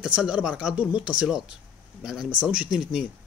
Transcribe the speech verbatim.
تصلي اربع ركعات دول متصلات، يعني ما تصليهمش اتنين اتنين،